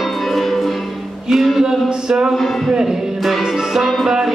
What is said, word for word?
You look so pretty next to somebody